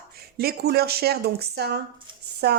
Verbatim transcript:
Les couleurs chères, donc ça, ça,